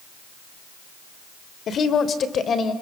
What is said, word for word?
If he won't stick to any